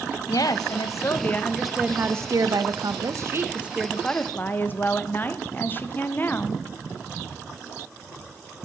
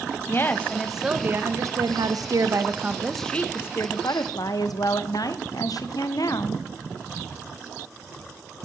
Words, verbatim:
Yes, and if Sylvia understood how to steer by the compass, she could steer the butterfly as well at night as she can now.